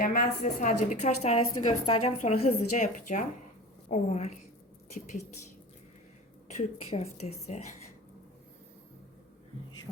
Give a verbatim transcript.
Ben size sadece birkaç tanesini göstereceğim. Sonra hızlıca yapacağım. Oval, tipik Türk köftesi.